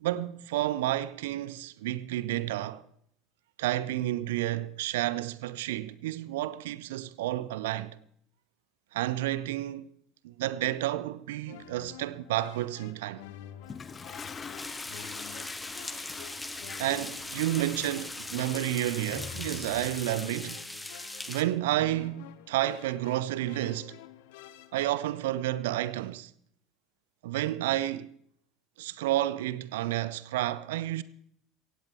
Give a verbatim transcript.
But for my team's weekly data, typing into a shared spreadsheet is what keeps us all aligned. Handwriting the data would be a step backwards in time. And you mentioned memory earlier. Yes, I love it. When I type a grocery list, I often forget the items. When I scroll it on a scrap, I usually